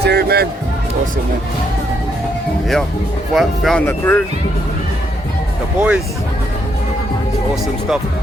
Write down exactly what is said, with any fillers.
Terry, man. Awesome, man. Yeah, found the crew, the boys. It's awesome stuff.